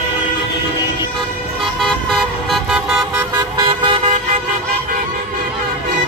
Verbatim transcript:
(no speech)